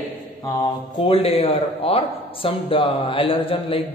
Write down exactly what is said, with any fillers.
uh, cold air or some uh, allergen like